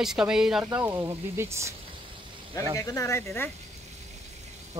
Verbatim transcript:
Guys, kami narito o magbibits. Lalagay ko na rin din eh.